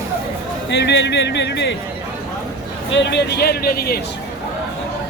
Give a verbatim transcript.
এই Rudi Rudi Rudi Rudi এই Rudi দিকে রুডি দিকে